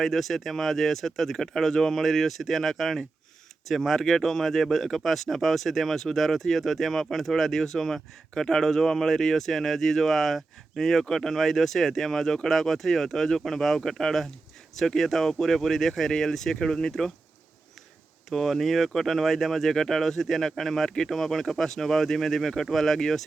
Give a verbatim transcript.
ફાયદો છે તેમાં જે સતત ઘટાડો જોવા મળી રહ્યો છે તેના કારણે જે માર્કેટોમાં જે કપાસના ભાવ છે તેમાં સુધારો થયો હતો તેમાં પણ થોડા દિવસોમાં ઘટાડો જોવા મળી રહ્યો છે અને હજી જો આ ન્યૂયોર્ક કોટન વાયદો છે તેમાં જો કડાકો થયો તો હજુ પણ ભાવ ઘટાડાની શક્યતાઓ પૂરેપૂરી દેખાઈ રહેલી છે ખેડૂત મિત્રો। તો ન્યૂયોર્ક કોટન વાયદામાં જે ઘટાડો છે તેના કારણે માર્કેટોમાં પણ કપાસનો ભાવ ધીમે ધીમે ઘટવા લાગ્યો છે।